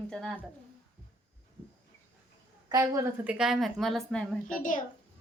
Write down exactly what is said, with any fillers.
तुमच्या नादात काय बोलत होते काय माहित, मलाच नाही माहित.